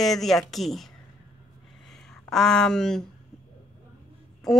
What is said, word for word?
de aquí. Um,